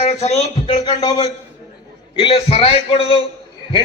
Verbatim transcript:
ಸ್ವಲ್ಪ ತಿಳ್ಕೊಂಡು ಹೋಗ್ಬೇಕು. ಇಲ್ಲಿ ಸರಾಯಿ ಕೊಡೋದು